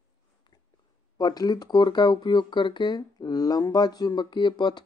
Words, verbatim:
पटलित core का उपयोग करके लंबा चुंबकीय पथ